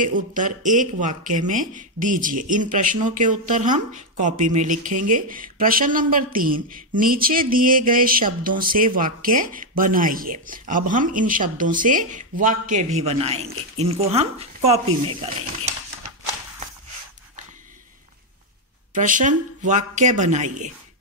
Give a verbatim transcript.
उत्तर एक वाक्य में दीजिए। इन प्रश्नों के उत्तर हम कॉपी में लिखेंगे। प्रश्न नंबर तीन, नीचे दिए गए शब्दों से वाक्य बनाइए। अब हम इन शब्दों से वाक्य भी बनाएंगे, इनको हम कॉपी में करेंगे। प्रश्न, वाक्य बनाइए।